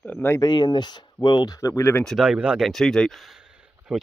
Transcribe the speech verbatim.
maybe in this world that we live in today, without getting too deep,